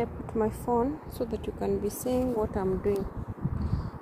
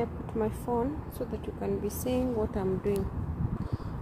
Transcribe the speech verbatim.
I put my phone so that you can be seeing what I'm doing.